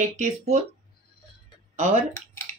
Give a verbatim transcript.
एक टीस्पून और